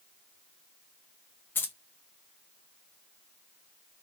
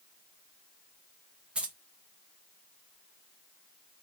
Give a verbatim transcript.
(no speech)